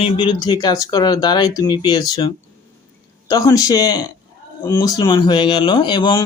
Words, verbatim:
বিরুদ্ধে কাজ করার দ্বারাই তুমি পেয়েছো। তখন সে মুসলমান হয়ে গেল এবং